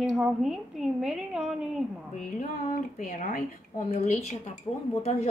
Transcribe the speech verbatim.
Enrolinho, primeiro olho, irmão. Brilhante, peraí. Ó, meu leite já tá pronto, botando